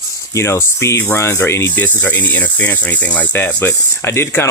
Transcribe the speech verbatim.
you know, speed runs or any distance or any interference or anything like that. But I did kind of